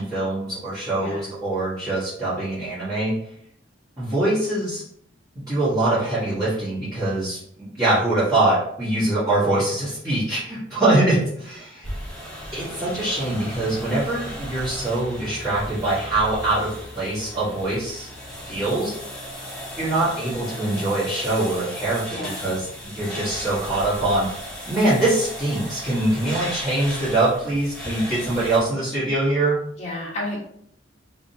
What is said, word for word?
films or shows or just dubbing in anime, voices do a lot of heavy lifting because, yeah, who would have thought we use our voices to speak? But it's, it's such a shame because whenever you're so distracted by how out of place a voice feels, you're not able to enjoy a show or a character because you're just so caught up on, man, this stinks. Can, can you like change the dub, please? Can you get somebody else in the studio here? Yeah, I mean,